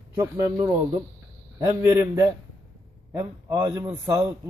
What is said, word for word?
Çok memnun oldum. Hem verimde hem ağacımın sağlıklı